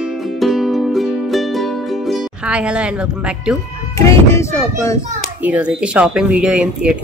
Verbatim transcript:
Hi hello and welcome back to crazy shoppers. ఈరోజు అయితే shopping video ఏం తీయట్లేదు.